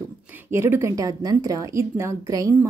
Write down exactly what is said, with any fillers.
ಎರಡು ಗಂಟೆ ಆದ ನಂತರ ಇದನ್ನ ಗ್ರೈಂಡ್